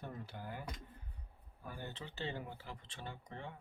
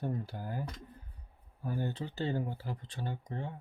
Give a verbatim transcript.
됐습니다. 안에 쫄대 이런 거 다 붙여놨고요.